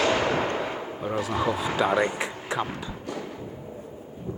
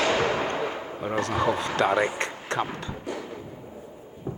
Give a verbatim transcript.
Rosenhof Darek Camp.